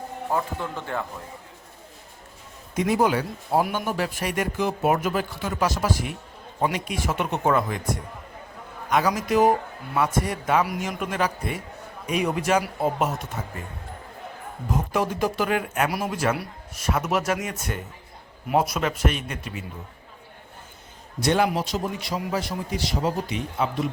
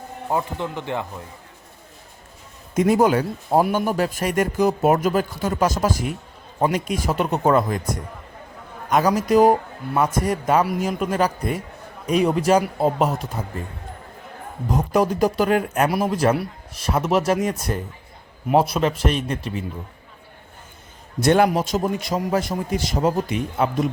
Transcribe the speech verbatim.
অর্থদণ্ড দেওয়া হয়। তিনি বলেন, অন্যান্য ব্যবসায়ীদেরকেও পর্যবেক্ষণের পাশাপাশি অনেককেই সতর্ক করা হয়েছে। আগামীতেও মাছের দাম নিয়ন্ত্রণে রাখতে এই অভিযান অব্যাহত থাকবে। ভোক্তা অধিদপ্তরের এমন অভিযান সাধুবাদ জানিয়েছে মৎস্য ব্যবসায়ী নেতৃবৃন্দ। জেলা মৎস্য বণিক সমবায় সমিতির সভাপতি আব্দুল